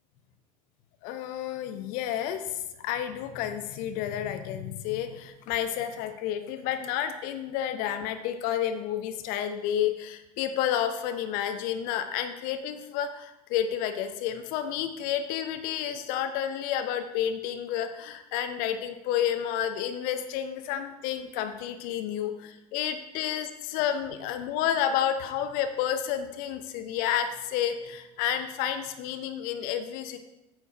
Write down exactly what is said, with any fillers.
Uh, yes, I do consider that I can say myself as creative, but not in the dramatic or a movie style way people often imagine. Uh, and creative, uh, creative, I can say. For me, creativity is not only about painting uh, and writing poem or investing something completely new. It is um, uh, more about how a person thinks, reacts, say, and finds meaning in every situation